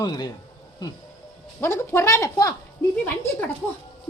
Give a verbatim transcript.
உனக்கு பொறாத போ, நீ போய் வண்டியை தொட போ.